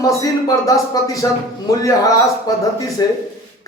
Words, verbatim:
machine पर दस प्रतिशत मूल्यह्रास पद्धति से